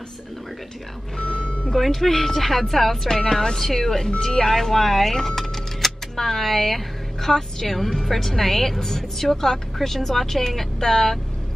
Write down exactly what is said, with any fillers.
and then we're good to go. I'm going to my dad's house right now to D I Y my costume for tonight. It's two o'clock. Christian's watching the